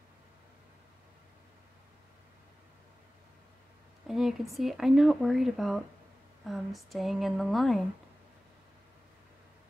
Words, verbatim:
And you can see I'm not worried about um, staying in the line.